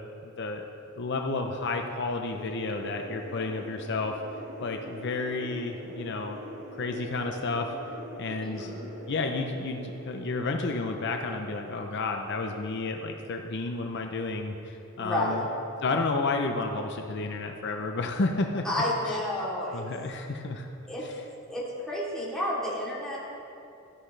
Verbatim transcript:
the level of high quality video that you're putting of yourself, like very, you know, crazy kind of stuff. And yeah, you you you're eventually gonna look back on it and be like, oh God, that was me at like thirteen. What am I doing? Um, Right. so I don't know why you'd want to publish it to the internet forever, I know. but okay. It's it's it's crazy. Yeah, the internet